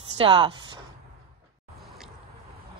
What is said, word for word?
stuff.